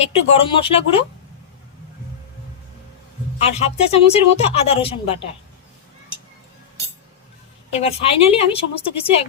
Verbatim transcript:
একটু গরম মশলা গুঁড়ো আর হাফ চা চামচের মতো আদা রসুন বাটা। এবার ফাইনালি আমি সমস্ত কিছু